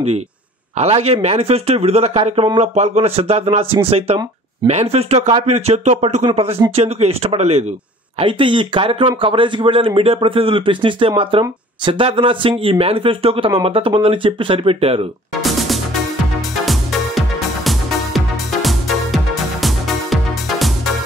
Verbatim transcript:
అలాగే మేనిఫెస్టో విడుదల కార్యక్రమంలో పాల్గొన్న సిద్ధార్థనాథ్ సింగ్ సైతం మేనిఫెస్టో కాపీని చేత్తో పట్టుకుని ప్రదర్శించేందుకు ఇష్టపడలేదు. అయితే ఈ కార్యక్రమం కవరేజ్ కి వెళ్లిన మీడియా ప్రతినిధులు ప్రశ్నిస్తే మాత్రం సిద్ధార్థనాథ్ సింగ్ ఈ మేనిఫెస్టోకు తమ మద్దతు ఉందని చెప్పి సరిపెట్టారు.